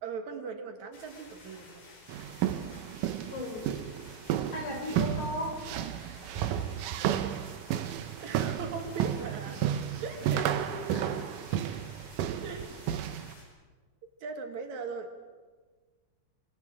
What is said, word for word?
Ờ, con người đi bằng tám chân của mình. Ừ. Hay là đi ô tô? Không biết mà. Chết rồi, mấy giờ rồi?